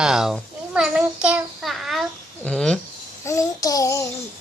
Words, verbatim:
นี่มานั่งแก้วครับอืมมานั่งแก้ว